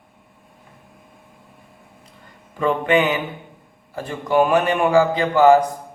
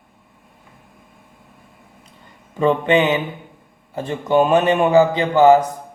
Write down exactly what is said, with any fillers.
propane जो common है होगा आपके पास